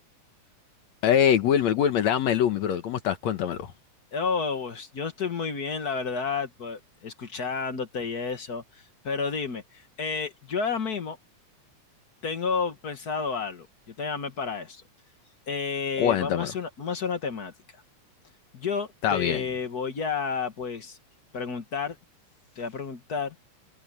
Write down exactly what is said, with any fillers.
Hey, Wilmer, Wilmer, dame Lumi, brother. ¿Cómo estás? Cuéntamelo. Oh, yo estoy muy bien, la verdad, pues, escuchándote y eso. Pero dime, eh, yo ahora mismo tengo pensado algo. Yo te llamé para esto. Eh, vamos a Cuéntamelo. hacer una, vamos a hacer una temática. Yo Está bien. te voy a, pues, preguntar, te voy a preguntar